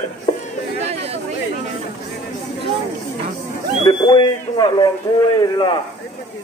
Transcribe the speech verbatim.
Di puy tunga long puy lah.